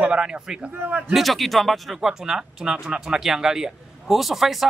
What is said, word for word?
barani Afrika. Ndicho kitu ambacho tulikuwa tuna tunakiangalia. Tuna, tuna kuhusu Faisal